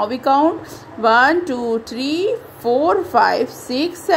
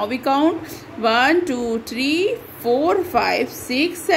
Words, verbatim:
Now we count one, two, three, four, five, six, seven.